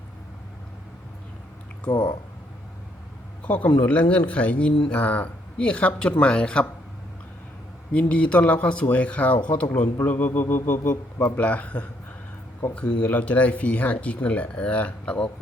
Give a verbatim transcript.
ก็ข้อกำหนดและเงื่อนไขยินอ่านี่ครับจดหมายครับยินดีต้อนรับเข้าสู่ไอคลาวด์ข้อตกลงปุ๊บปุ๊บปุ๊บปุ๊บปุ๊บปุ๊บปุ๊บก็คือเราจะได้ฟรีห้ากิกนั่นแหละแล้วก็